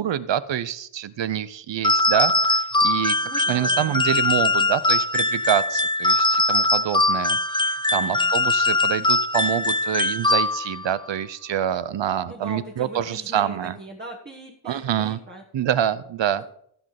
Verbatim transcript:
да, то есть для них есть, да, и как что они на самом деле могут, да, то есть передвигаться, то есть и тому подобное. Там автобусы подойдут, помогут, э, им зайти, да, то есть, э, на там Esatto, metro то же самое. insomma che gli andava: "Pip, pop, Мгм. pip", eh. Да, да.